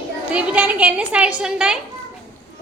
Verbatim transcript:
త్రిభుజానికి ఎన్ని సైడ్స్ ఉంటాయి?